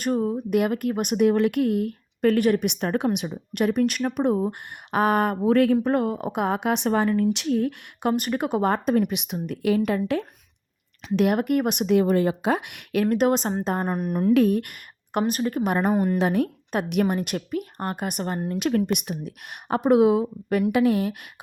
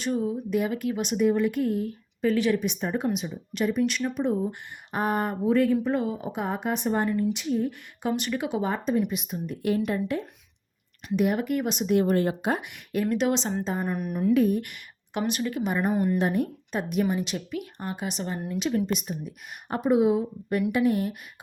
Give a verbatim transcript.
రోజు దేవకి వసుదేవులకి పెళ్లి జరిపిస్తాడు కంసుడు. జరిపించినప్పుడు ఆ ఊరేగింపులో ఒక ఆకాశవాణి నుంచి కంసుడికి ఒక వార్త వినిపిస్తుంది. ఏంటంటే దేవకి వసుదేవుల యొక్క ఎనిమిదవ సంతానం నుండి కంసుడికి మరణం ఉందని తథ్యమని చెప్పి ఆకాశవాణి నుంచి వినిపిస్తుంది. అప్పుడు వెంటనే